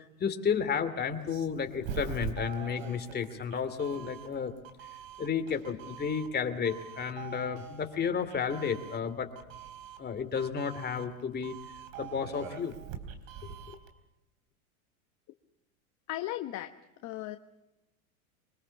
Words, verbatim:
you still have time to like experiment and make mistakes and also like uh, recap- recalibrate and uh, the fear of validate uh, but uh, it does not have to be the boss of you. I like that. Uh,